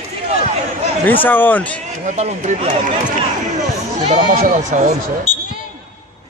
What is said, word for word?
vint segons. Primer palo un triple. Si per a massa dels segons, eh?